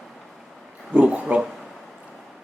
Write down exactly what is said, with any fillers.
รูปครบ